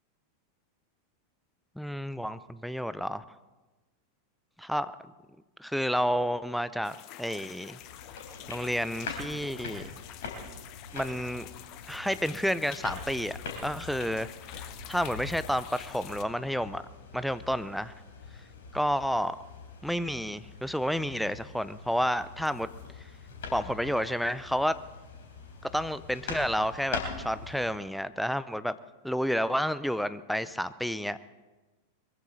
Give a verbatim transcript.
อืมหวังผลประโยชน์เหรอถ้าคือเรามาจากไอโรงเรียนที่มันให้เป็นเพื่อนกันสามปีอ่ะก็คือถ้าหมดไม่ใช่ตอนประถมหรือว่ามัธยมอ่ะมัธยมต้นนะก็ไม่มีรู้สึกว่าไม่มีเลยสักคนเพราะว่าถ้าหมดหวังผลประโยชน์ใช่ไหมเขาก็ก็ต้องเป็นเพื่อนเราแค่แบบช็อตเทอมอย่างเงี้ยแต่ถ้าหมดแบบรู้อยู่แล้วว่าต้องอยู่กันไปสามปีอย่างเงี้ย